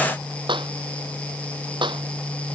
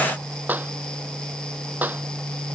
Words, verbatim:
(no speech)